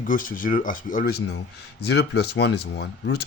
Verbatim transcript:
goes to zero as we always know. zero plus one is one. Root